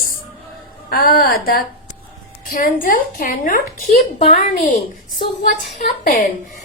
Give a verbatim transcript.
Ah, the candle cannot keep burning. So what happened?